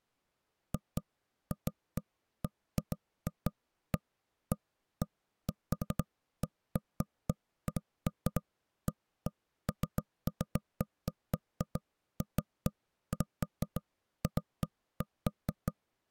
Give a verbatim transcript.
(no speech)